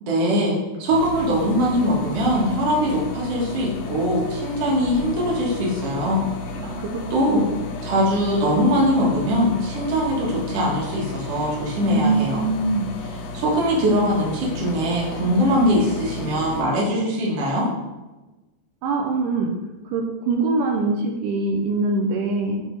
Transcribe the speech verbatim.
네, 소금을 너무 많이 먹으면 혈압이 높아질 수 있고 심장이 힘들어질 수 있어요. 또 그렇구나. 자주 너무 많이 먹으면 신장에도 좋지 않을 수 있어서 조심해야 해요. 소금이 들어간 음식 중에 궁금한 게 있으시면 말해 주실 수 있나요? 아, 음, 음. 그 궁금한 음식이 있는데